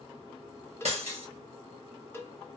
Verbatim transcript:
(no speech)